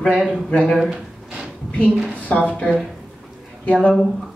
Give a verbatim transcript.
red, redder, pink, softer, yellow,